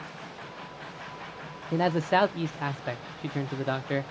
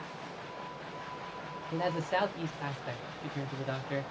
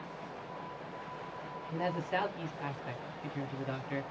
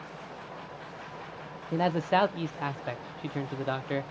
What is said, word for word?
It has a southeast aspect, she turned to the doctor.